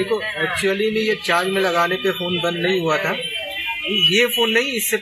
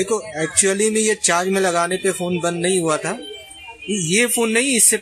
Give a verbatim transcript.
देखो एक्चुअली में ये चार्ज में लगाने पे फ़ोन बंद नहीं हुआ था, ये फ़ोन नहीं, इससे